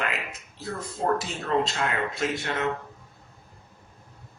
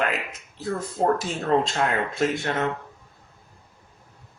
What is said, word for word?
Like, you're a fourteen-year-old child. Please shut up.